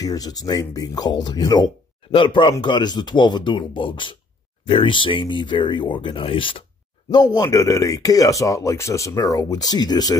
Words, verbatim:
hears its name being called, you know. Now the problem card is the twelve of Doodlebugs. Very samey, very organized. No wonder that a chaos art like Sesamero would see this as